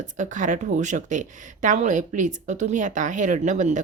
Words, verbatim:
खारट होऊ शकते. त्यामुळे प्लीज तुम्ही आता हे रडणं बंद